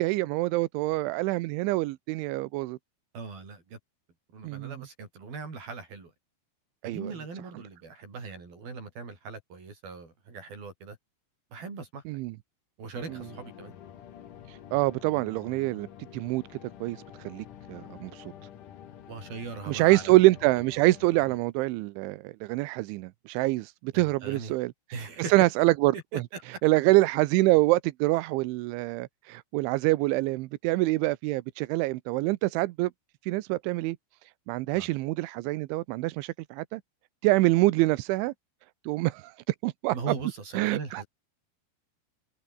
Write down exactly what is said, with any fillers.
هي ما هو دوّة هو قالها من هنا والدنيا باظت. آه، لأ جات في الكورونا فعلًا، لأ إمم. بس كانت الأغنية عاملة حالة حلوة يعني. فدي أيوه، من أيوه، الأغاني صح برضه عندك اللي حق. باحبها، يعني الأغنية لمّا تعمل حالة كويسة، حاجة حلوة كده، باحب أسمعها يعني إمم. واشاركها إمم. صحابي كمان. آه، ب طبعًا الأغنية اللي بتدّي mood كده كويس بتخلّيك مبسوط. واشيّرها مش بقى عايز على تقول لي أنت الفيسبوك. مش عايز تقول لي على موضوع ال الأغاني الحزينة، مش عايز، بتهرب من الأغاني السؤال، بس أنا هاسألك برضه الأغاني الحزينة ووقت الجراح وال والعذاب والآلام، بتعمل إيه بقى فيها، بتشغّلها إمتى؟ والّا أنت ساعات ب في ناس بقى بتعمل إيه، ما آه. عندهاش الmood الحزيني دوّة، ما عندهاش مشاكل في حياتها، تعمل mood لنفسها تقوم تقوم ما هو عاملة بُص، أصل الأغاني الحز